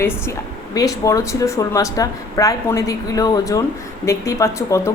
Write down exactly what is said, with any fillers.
এসছি। বেশ বড় ছিল শোল মাছটা, প্রায় পনেরো কিলো ওজন। দেখতেই পাচ্ছ কত